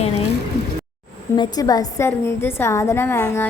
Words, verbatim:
മെച്ച് bus ഇറങ്ങിയിട്ട് സാധനം വാങ്ങാൻ